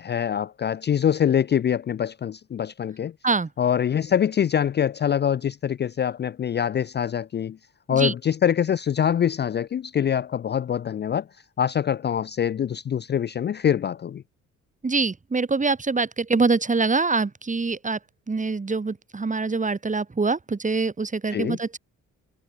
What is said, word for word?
है आपका, चीज़ों से लेके भी अपने बचपन स बचपन के हाँ, और ये सभी चीज़ जान के अच्छा लगा और जिस तरीके से आपने अपनी यादें साझा की जी। और जिस तरीके से सुझाव भी साझा की, उसके लिए आपका बहुत-बहुत धन्यवाद। आशा करता हूँ आपसे दू दूस दूसरे विषय में फिर बात होगी। जी, मेरे को भी आपसे बात करके बहुत अच्छा लगा। आपकी आपने जो हमारा जो वार्तालाप हुआ, मुझे उसे करके जी। बहुत अच्छा